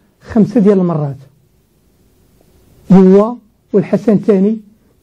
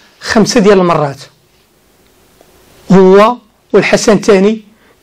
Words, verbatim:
خمسة ديال المرات، هو والحسن الثاني